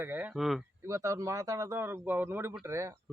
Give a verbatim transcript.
ಇವತ್ತು ಅವ್ರು ಮಾತಾಡೋದು ಅವ್ರಿಗೆ ನೋಡಿಬಿಟ್ರೆ